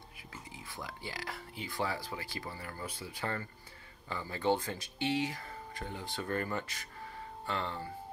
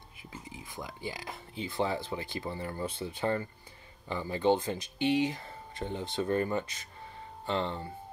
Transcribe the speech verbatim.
Should be the E flat. Yeah, E flat is what I keep on there most of the time. Uh, my Goldfinch E, which I love so very much. Um,